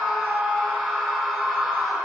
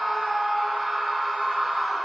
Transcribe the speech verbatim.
(no speech)